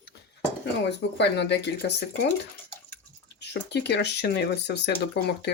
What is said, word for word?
Ну, ось буквально декілька секунд, щоб тільки розчинилося все, допомогти